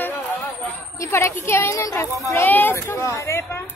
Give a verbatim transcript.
¿Y por aquí qué venden? Refresco.